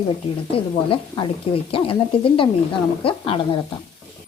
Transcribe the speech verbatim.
വെട്ടിയെടുത്ത് ഇതുപോലെ അടുക്കി വയ്ക്കാം. എന്നിട്ട് ഇതിൻ്റെ മീതെ നമുക്ക് അട നിരത്താം.